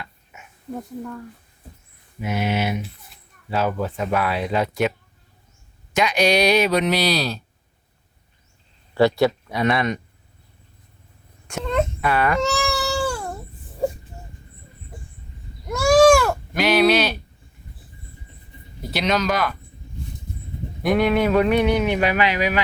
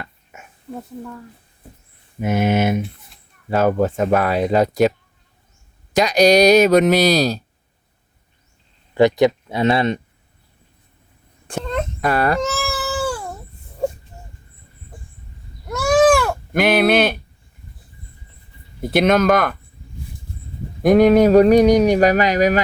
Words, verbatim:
บ่สบายแม่นเราบ่สบายเราเจ็บจ๊ะเอบุญมีเราเจ็บอันนั้นอ่ามีมีกินนมบ่นี่นี่นี่บุญมีนี่นี่ใบไม้ใบไม้